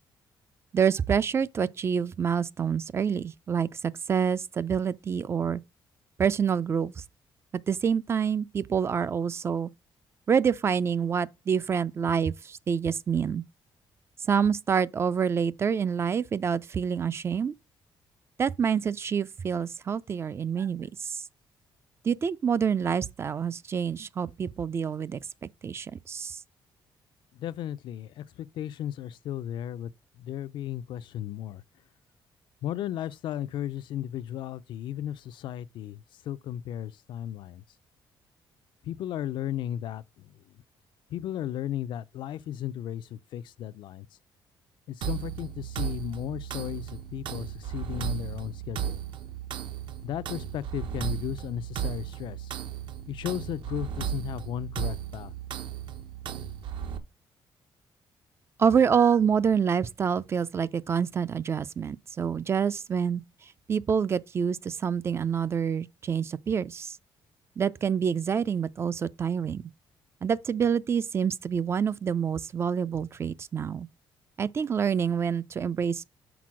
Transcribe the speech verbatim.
There's pressure to achieve milestones early, like success, stability, or personal growth. At the same time, people are also redefining what different life stages mean. Some start over later in life without feeling ashamed. That mindset shift feels healthier in many ways. Do you think modern lifestyle has changed how people deal with expectations? Definitely, expectations are still there, but they're being questioned more. Modern lifestyle encourages individuality even if society still compares timelines. People are learning that people are learning that life isn't a race with fixed deadlines. It's comforting to see more stories of people succeeding on their own schedule. That perspective can reduce unnecessary stress. It shows that growth doesn't have one correct path. Overall, modern lifestyle feels like a constant adjustment. So just when people get used to something, another change appears. That can be exciting but also tiring. Adaptability seems to be one of the most valuable traits now. I think learning when to embrace